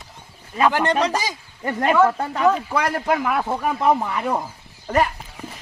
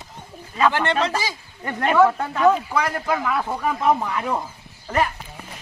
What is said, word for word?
લા બને બને એ લઈ પતન તાકી કોઈને પણ મારા છોકરાને પાવ માર્યો અલે